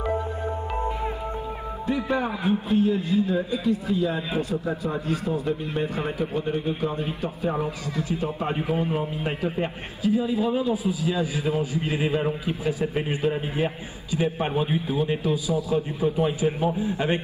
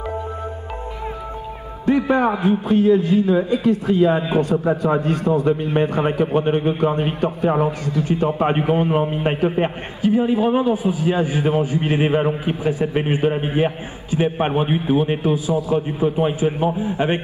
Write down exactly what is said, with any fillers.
Départ du prix Elgin Equestrian, course plate sur la distance de mille mètres avec Bruno Le Gocorn et Victor Ferland qui c'est tout de suite en part du commandement. Midnight Affair qui vient librement dans son sillage devant Jubilé des Vallons qui précède Vénus de la Millière qui n'est pas loin du tout. On est au centre du peloton actuellement avec